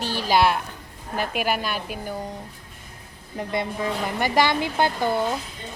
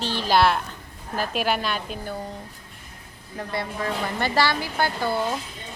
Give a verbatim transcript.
Dila. Natira natin nung November one. Madami pa to.